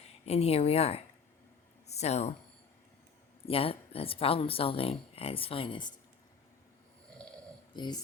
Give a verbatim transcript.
And here we are. So, yeah, that's problem solving at its finest. There's